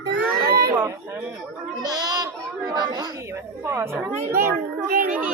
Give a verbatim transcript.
เด็กพ่อเด้งเด้ง